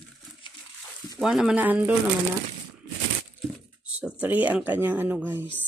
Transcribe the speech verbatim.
Kuha naman na handle naman na. So three ang kanyang ano guys.